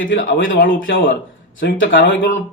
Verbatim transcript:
येथील अवैध वाळू उपशावर संयुक्त कारवाई करून